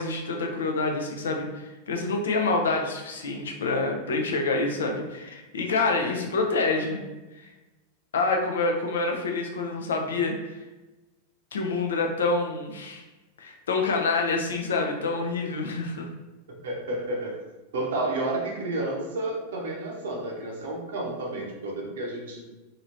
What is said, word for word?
existe tanta crueldade assim, sabe? A criança não tem a maldade suficiente pra, pra enxergar isso, sabe? E, cara, isso protege. Ah, como eu, como eu era feliz quando eu não sabia que o mundo era tão, tão canalha assim, sabe? Tão horrível. Total. E olha que criança também não é santa, a criança é um cão também, tipo, eu lembro que a gente